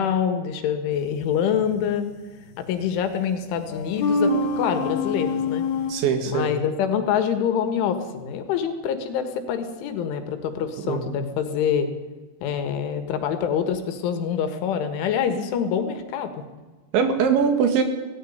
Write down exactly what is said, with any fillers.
deixa eu ver, Irlanda, atendi já também nos Estados Unidos, claro, brasileiros, né? Sim, sim. Mas essa é a vantagem do home office, né? Eu imagino que para ti deve ser parecido, né? Para tua profissão, tu deve fazer é, trabalho para outras pessoas mundo afora, né? Aliás, isso é um bom mercado. É, é bom porque